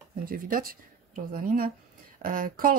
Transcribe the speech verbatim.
będzie widać rozaninę. Kolor